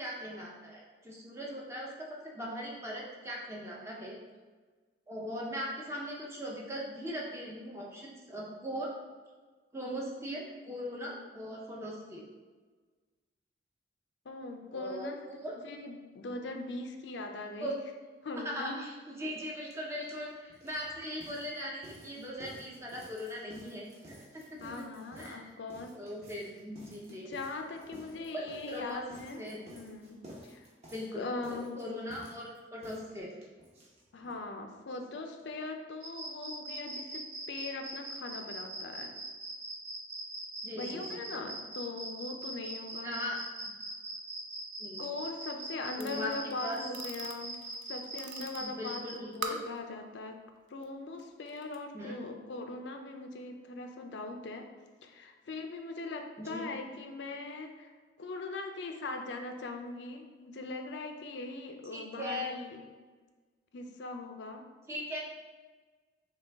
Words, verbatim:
क्या कहलाता है? जो सूरज होता है उसका सबसे बाहरी परत क्या कहलाता है? और मैं आपके सामने कुछ विकल्प भी रख दे रही हूँ, ऑप्शंस। कोर, क्रोमोस्फियर, कोरोना और फोटोस्फियर। ओह, कोरोना तो कोर। मुझे दो हज़ार बीस की याद आ गई उल्टा। जी जी, बिल्कुल बिल्कुल। मैं आपसे यही बोलने जा रही थी कि ये दो हज़ार बीस वाला कोरोना नहीं है। हाँ हाँ, ऑफ कोर्स। तो फिर जी जी, जहाँ तक कि मुझे कोर, ये याद है। क्रोमोस्फेयर। हम्म, बिल्कुल, कोर, अ, कोरोना और फोटोस्फेयर। हाँ, फोटोस्फेयर तो वो हो गया जिससे पेड़ अपना खाना बनाता है, जी वही जी हो जी। गया ना? तो वो तो नहीं होगा। हाँ जी जी। कोर सबसे अंदर तो वाला आपके पार्ट पास, हो गया। सबसे अंदर वाला पार्ट बिल्कुल को कोर बिल्कुल। कहा जाता है। क्रोमोस्फेयर और हम्म। क्रो, कोरोना में मुझे थोड़ा सा डाउट है। फिर भी मुझे लगता जी है कि मैं कोरोना के साथ जाना चाहूंगी। मुझे लग रहा है कि यही अ, ठीक है, बाहरी हिस्सा होगा। ठीक है।